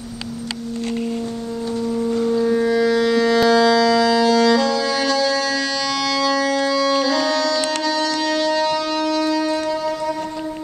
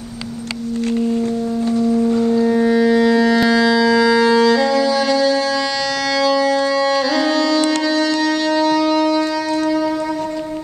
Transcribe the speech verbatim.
(no speech)